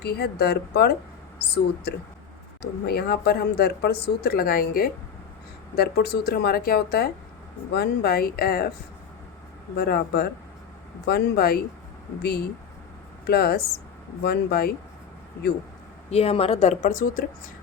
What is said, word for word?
की है दर्पण सूत्र। तो यहाँ पर हम दर्पण सूत्र लगाएंगे। दर्पण सूत्र हमारा क्या होता है, वन बाई एफ बराबर one by we plus one by you. ये हमारा दर्पण सूत्र।